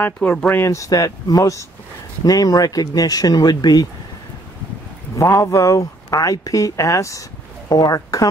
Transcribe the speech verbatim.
Popular brands that most name recognition would be Volvo I P S or Cummins.